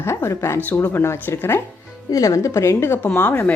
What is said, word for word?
ஒரு பேன் சூடு பண்ண வச்சுருக்கிறேன். இதில் வந்து இப்போ ரெண்டு கப்பு மாவு நம்ம